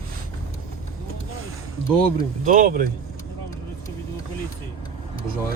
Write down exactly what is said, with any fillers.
Добрий. Добрий. Відділу поліції. Бажаю.